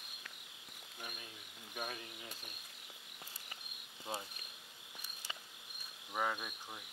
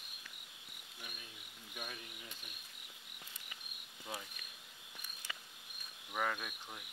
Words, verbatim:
I mean, guiding isn't like radically